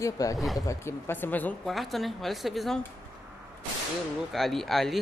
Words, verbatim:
Aqui, aqui, aqui, passei mais um quarto, né? Olha essa visão. Que louco. Ali, ali